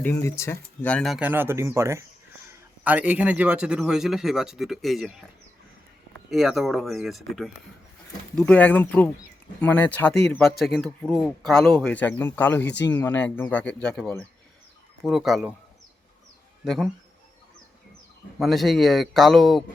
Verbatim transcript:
ডিম দিচ্ছে, জানি না কেন এত ডিম পাড়ে। আর এইখানে যে বাচ্চা দুটো হয়েছিল সেই বাচ্চা দুটো এই যে এই এত বড় হয়ে গেছে দুটোই, দুটো একদম পুরো মানে ছাতির বাচ্চা, কিন্তু পুরো কালো হয়েছে, একদম কালো হিচিং, মানে একদম কাকে যাকে বলে পুরো কালো। দেখুন মানে সেই কালো